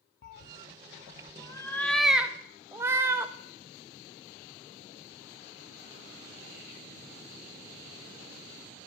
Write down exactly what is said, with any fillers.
(no speech)